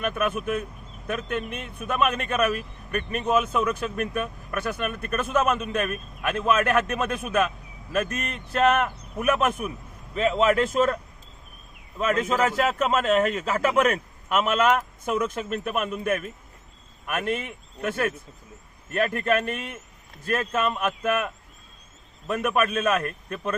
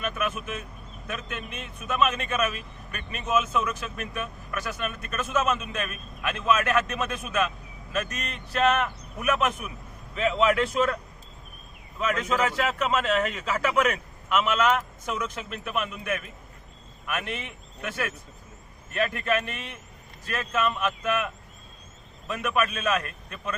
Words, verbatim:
त्रास होतोय तर त्यांनी सुद्धा मागणी करावी. रिटनिंग वॉल संरक्षक भिंत प्रशासनाने तिकडे सुद्धा बांधून द्यावी आणि वाडे हद्दीमध्ये सुद्धा नदीच्या पुलापासून वाडेश्वर वाडेश्वराच्या कमान घाटापर्यंत आम्हाला संरक्षक भिंत बांधून द्यावी. आणि तसेच या ठिकाणी जे काम आता बंद पाडलेलं आहे ते परत